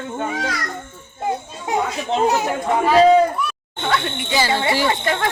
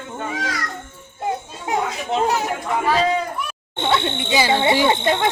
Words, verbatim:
নিজে